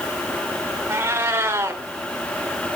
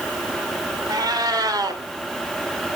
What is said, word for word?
(no speech)